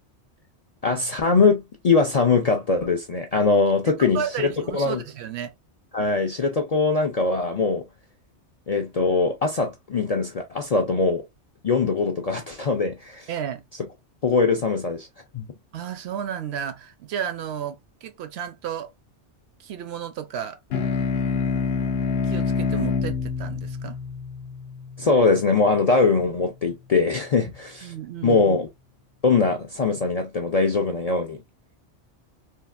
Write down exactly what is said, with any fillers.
あ、寒いは寒かったですね。あの、特に知床あたり床なん、寒そうですよね。はい、知床なんかはもう、えっと、朝に行ったんですが、朝だともうよんど、ごどとかあったので、ええ。ちょっと凍える寒さでした。ああ、そうなんだ。じゃあ、あの、結構ちゃんと着るものとか気をつけて持ってってたんですか？そうですね、もうあのダウンを持って行ってうんうんうん。もうどんな寒さになっても大丈夫なように